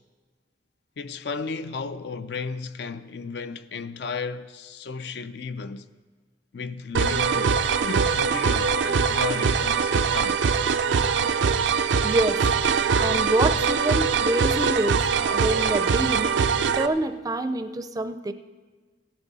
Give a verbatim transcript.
It's funny how our brains can invent entire social events with little fear and stories of the past. Yes, and what's even crazy is when the deal turn a time into something